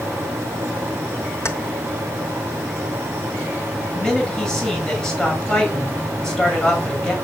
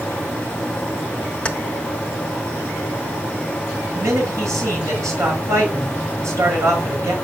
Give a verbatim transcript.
The minute he seen that he stopped fighting and started off to get